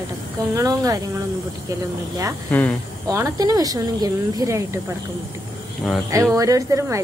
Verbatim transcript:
പടക്കങ്ങളോ കാര്യങ്ങളൊന്നും പൊട്ടിക്കലൊന്നുമില്ല. ഓണത്തിനും വിഷുവിനും ഗംഭീരമായിട്ട് പടക്കം പൊട്ടിക്കും. ഓരോരുത്തരും